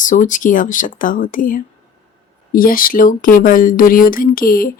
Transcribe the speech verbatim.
सोच की आवश्यकता होती है। यह श्लोक केवल दुर्योधन के